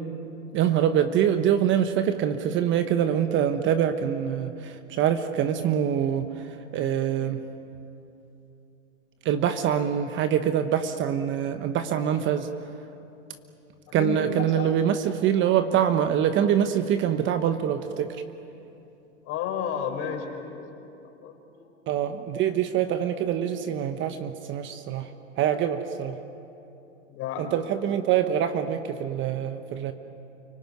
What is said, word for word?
يا نهار أبيض! دي دي أغنية مش فاكر كانت في فيلم إيه كده، لو أنت متابع كان مش عارف كان اسمه آآ البحث عن حاجة كده، البحث عن البحث عن منفذ. كان كان اللي بيمثّل فيه اللي هو بتاع م اللي كان بيمثّل فيه كان بتاع بالطو لو تفتكر. آه ماشي. آه، دي دي شوية أغاني كده الlegacy ما ينفعش ما تتسمعش الصراحة، هيعجبك الصراحة. أنت بتحب مين طيب غير أحمد مكي في ال في الراب؟